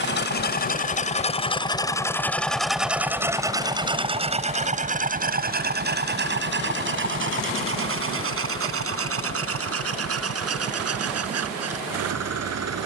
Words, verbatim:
(no speech)